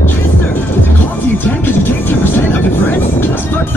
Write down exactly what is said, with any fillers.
Mister, the coffee tank is ten percent of the price.